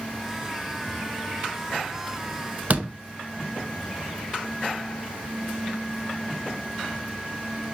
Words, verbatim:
(no speech)